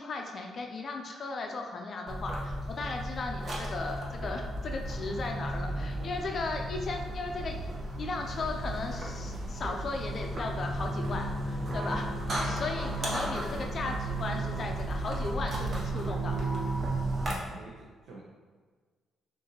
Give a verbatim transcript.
块钱跟一辆车来做衡量的话，我大概知道你的这个这个这个值在哪儿了。因为这个一千，因为这个一辆车可能少说也得要个好几万，对吧？所以可能你的这个价值观是在这个好几万就能触动到。